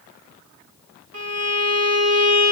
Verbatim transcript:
(no speech)